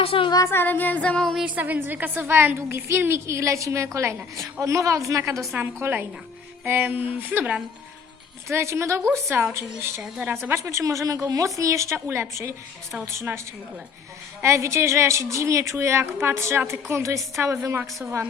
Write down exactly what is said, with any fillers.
Proszę was, ale miałem za mało miejsca, więc wykasowałem długi filmik i lecimy kolejne. O, nowa odznaka dostałam, kolejna. Um, dobra, to lecimy do Gusa oczywiście. Teraz zobaczmy, czy możemy go mocniej jeszcze ulepszyć. Zostało trzynaście w ogóle. E, wiecie, że ja się dziwnie czuję, jak patrzę, a te konto jest całe wymaksowane.